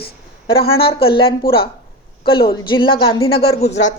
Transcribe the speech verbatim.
राहणार कल्याणपुरा, कलोल, जिल्हा गांधीनगर, गुजरात